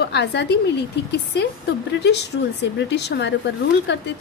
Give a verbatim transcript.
तो आज़ादी मिली थी किससे? तो ब्रिटिश रूल से। ब्रिटिश हमारे ऊपर रूल करते थे।